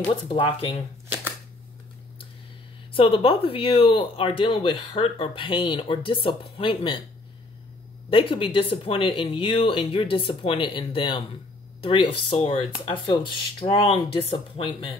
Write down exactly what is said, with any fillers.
What's blocking? So the both of you are dealing with hurt or pain or disappointment. They could be disappointed in you and you're disappointed in them. Three of Swords. I feel strong disappointment.